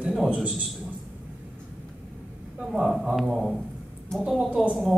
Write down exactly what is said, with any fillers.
っていうのを重視してます。まああのもともとその